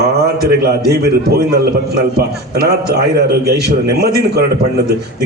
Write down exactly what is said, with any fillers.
ಮಾತಿರಗಳ ದೇವರು ಪೋಯಿನಲ್ಲ ಬತ್ನಲ್ಪ ನಾತ್ ಆಯುರ ಆರೋಗ್ಯ ಐಶ್ವರ್ಯ ನೆಮ್ಮದಿನ ಕೊರಡ ಪಣ್ಣದು.